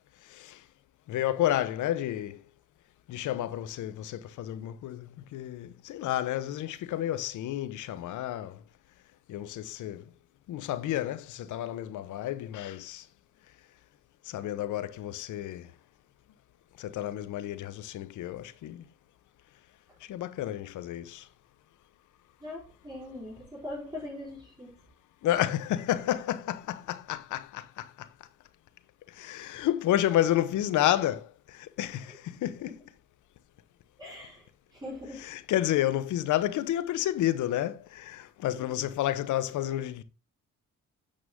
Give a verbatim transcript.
veio a coragem, né, de, de chamar pra você, você pra fazer alguma coisa. Porque, sei lá, né, às vezes a gente fica meio assim, de chamar. Eu não sei se você... Não sabia, né, se você tava na mesma vibe, mas... Sabendo agora que você... Você tá na mesma linha de raciocínio que eu, acho que... Acho que é bacana a gente fazer isso. Ah, sim, eu só tava fazendo de difícil. Poxa, mas eu não fiz nada. Quer dizer, eu não fiz nada que eu tenha percebido, né? Mas pra você falar que você tava se fazendo de